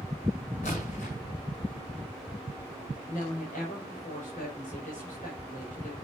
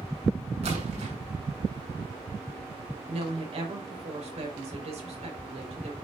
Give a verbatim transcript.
No one had ever before spoken so disrespectfully to the